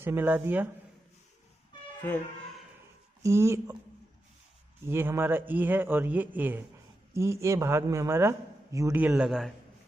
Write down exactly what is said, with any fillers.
से मिला दिया। फिर ई, ये हमारा ई है और ये ए है, ई ए भाग में हमारा यूडीएल लगा है,